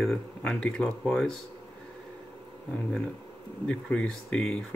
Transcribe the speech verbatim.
anti-clockwise. I'm going to decrease the